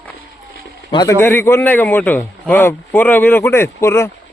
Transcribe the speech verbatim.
आता घरी कोण नाही का मोठं? पोरं बिरं कुठे आहेत पोरं?